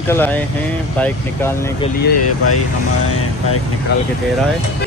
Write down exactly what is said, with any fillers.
कल आए हैं बाइक निकालने के लिए। भाई हमें बाइक निकाल के दे रहा है।